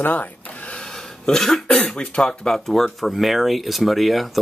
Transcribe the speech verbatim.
I. We've talked about the word for Mary is Maria. The